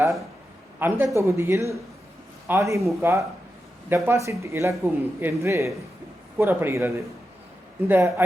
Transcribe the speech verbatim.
அந்த தொகுதியில் அதிமுக டெபாசிட் இழக்கும் என்று கூறப்படுகிறது. இந்த